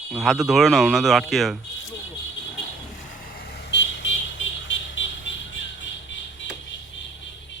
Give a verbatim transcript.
হাতে ধরে নাও, না তো আটকে যাবে।